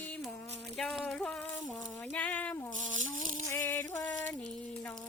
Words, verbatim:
mò cho lo mò nha mò nu e lo ni no